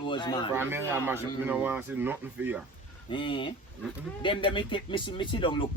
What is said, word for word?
was man. From me, I mash up, you know, want to see nothing for you. Eh? Mm-hmm. Them, them, me, me, me sit down, look.